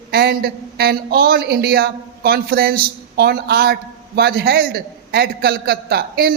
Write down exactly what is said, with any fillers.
and an all India conference on art was held at Calcutta in